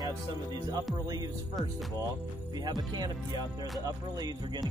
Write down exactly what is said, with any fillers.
Have some of these upper leaves first of all. If you have a canopy out there, the upper leaves are going to